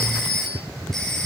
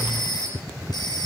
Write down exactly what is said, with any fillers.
(no speech)